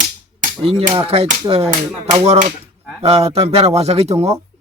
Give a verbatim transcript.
Inya kahit uh, tawarot uh, tampera wasa gitu ngo